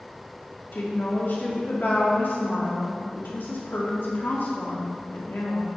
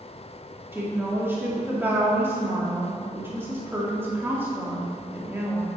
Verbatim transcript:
She acknowledged it with a bow and a smile, which Missus Perkins announced for him, and now,